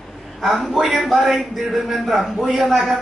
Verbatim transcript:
அம்புயம் வரைந்திடும் என்ற அம்புய நகர்